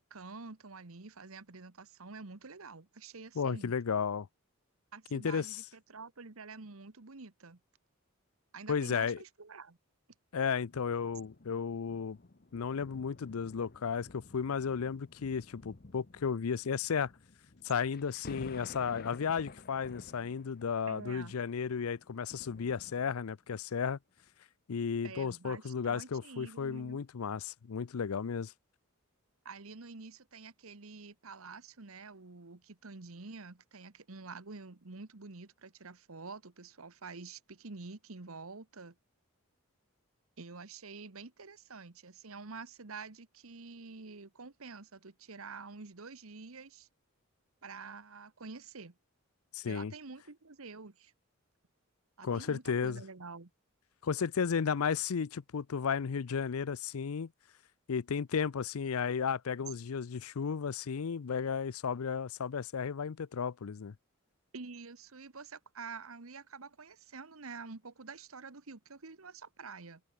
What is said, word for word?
cantam ali, fazem a apresentação, é muito legal. Achei Pô, que assim, legal. a Que cidade de interessante. Petrópolis, ela é muito bonita. Ainda Pois tem mais para é, explorar. é, então eu, eu não lembro muito dos locais que eu fui, mas eu lembro que, tipo, o pouco que eu vi, assim, essa é a- saindo assim, essa, a viagem que faz, né, saindo da, do Rio de É, Janeiro e aí tu começa a subir a serra, né, porque é serra, e, pô, é os poucos lugares que eu bastante fui foi íngreme. muito massa, muito legal mesmo. Ali no início tem aquele palácio, né? O Quitandinha, que tem aque- um lago muito bonito para tirar foto. O pessoal faz piquenique em volta. Eu achei bem interessante. Assim, é uma cidade que compensa tu tirar uns dois dias para conhecer. E lá Sim, tem muitos museus. Lá com tem muita coisa certeza. legal. Com certeza, ainda mais se, tipo, tu vai no Rio de Janeiro assim, e tem tempo assim, aí, ah, pega uns dias de chuva assim, pega e sobe, a- sobe a serra e vai em Petrópolis, né? Isso, e você a- ali acaba conhecendo, né, um pouco da história do Rio, porque o Rio não é só praia.